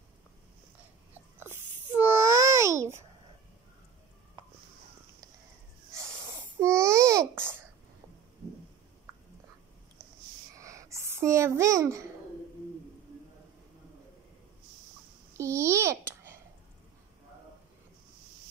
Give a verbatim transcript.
five, six, seven, eight,